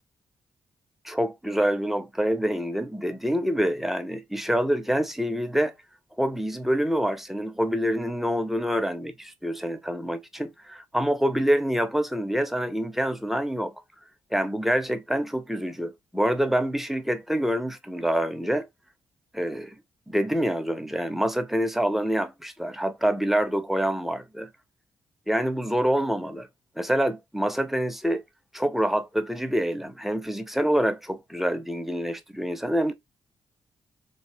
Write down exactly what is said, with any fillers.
Çok güzel bir noktaya değindin. Dediğin gibi, yani, işe alırken C V'de hobbies bölümü var. Senin hobilerinin ne olduğunu öğrenmek istiyor seni tanımak için ama hobilerini yapasın diye sana imkân sunan yok. Yani, bu gerçekten çok üzücü. Bu arada ben bir şirkette görmüştüm daha önce. Eee, dedim ya az önce, yani, masa tenisi alanı yapmışlar. Hatta bilardo koyan vardı. Yani, bu zor olmamalı. Mesela masa tenisi çok rahatlatıcı bir eylem. Hem fiziksel olarak çok güzel dinginleştiriyor insanı hem